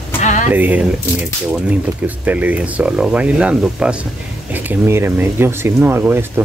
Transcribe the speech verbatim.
Ah, le dije, sí. Mire, qué bonito que usted, le dije, solo bailando pasa. Es que míreme, yo si no hago esto,